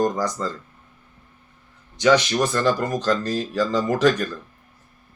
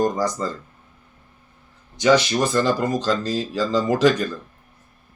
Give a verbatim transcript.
नाचणारे ज्या शिवसेना प्रमुखांनी यांना मोठं केलं